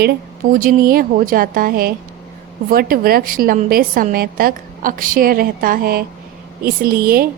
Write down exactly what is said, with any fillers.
पेड़ पूजनीय हो जाता है। वट वृक्ष लंबे समय तक अक्षय रहता है, इसलिए